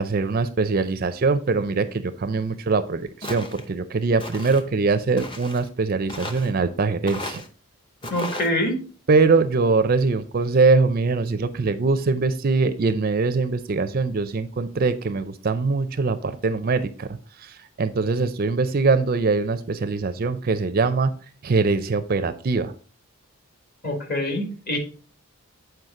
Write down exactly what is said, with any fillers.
hacer una especialización, pero mira que yo cambié mucho la proyección porque yo quería, primero quería hacer una especialización en alta gerencia, Ok. pero yo recibí un consejo, me dijeron, si es lo que le gusta, investigue, y en medio de esa investigación yo sí encontré que me gusta mucho la parte numérica. Entonces estoy investigando y hay una especialización que se llama gerencia operativa. Ok. ¿Y